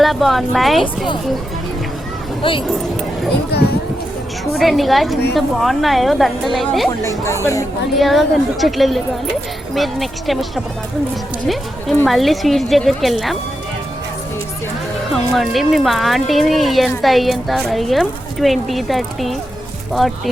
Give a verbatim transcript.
చాలా బాగున్నాయి. చూడండి గాయ్స్ ఎంత బాగున్నాయో దండలు అయితే. ఇక్కడ క్లియర్గా కనిపించట్లేదు కానీ మీరు నెక్స్ట్ టైం వచ్చినప్పుడు మాత్రం తీసుకోండి. మేము మళ్ళీ స్వీట్స్ దగ్గరికి వెళ్ళాం. అవునండి మేము ఆంటీని ఎంత ఎంత అడిగాం, ట్వంటీ థర్టీ ఫార్టీ